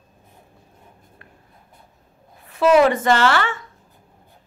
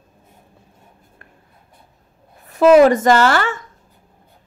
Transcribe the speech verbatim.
four जा